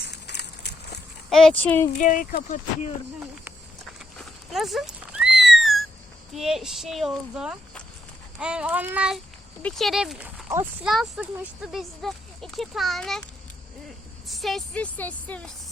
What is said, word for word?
Evet, şimdi videoyu kapatıyorum. Nasıl? diye şey oldu. Yani onlar bir kere o silah sıkmıştı. Biz de iki tane sessiz sessiz